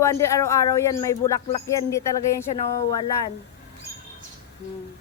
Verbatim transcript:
Hindi araw-araw yan, may bulaklak yan, hindi talaga yan siya nawawalan. Hmm.